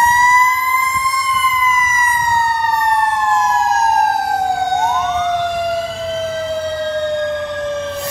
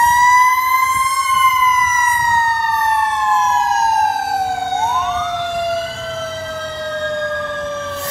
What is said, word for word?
(no speech)